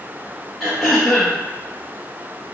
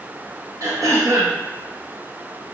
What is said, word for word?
(no speech)